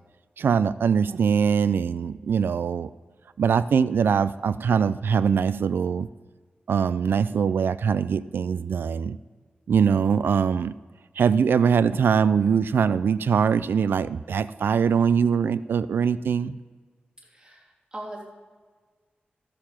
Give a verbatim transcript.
trying to understand and, you know, but I think that I've I've kind of have a nice little um nice little way I kind of get things done, you know. Um have you ever had a time where you were trying to recharge and it like backfired on you or an- uh, or anything?